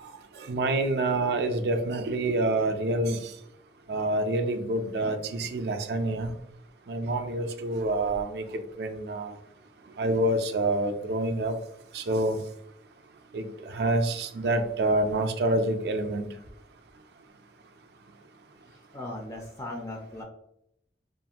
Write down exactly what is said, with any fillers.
Mine uh, is definitely uh, real, uh, really good uh, cheesy lasagna. My mom used to uh, make it when uh, I was uh, growing up, so it has that uh, nostalgic element. Uh, lasagna